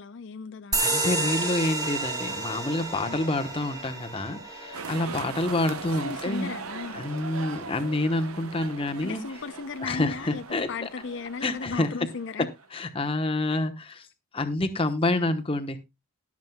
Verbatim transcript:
ఏముందో దాంట్లో? అంటే రీల్‌లో ఏం లేదండి. మామూలుగా పాటలు పాడుతా ఉంటాం గదా! అలా పాటలు పాడుతూ ఉంటే సింగరా? హ్మ్. అని నేననుకుంటాను గానీ అంటే 'సూపర్ సింగర్' నానినా? లేకపోతే పాడతా తీయగానా? లేకపోతే బాత్రూమ్ సింగరా? ఆ! అన్నీ కంబైన్ అనుకోండి.